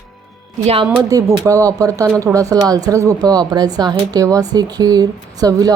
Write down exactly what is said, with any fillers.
यामध्ये भोपळा वापरताना थोडासा लालसरच भोपळा वापरायचा आहे, तेव्हाच ही खीर चवीला